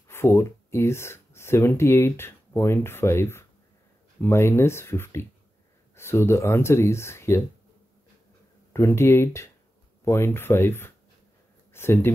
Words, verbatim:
four is seventy-eight point five minus fifty. So the answer is here twenty-eight point five centimeters.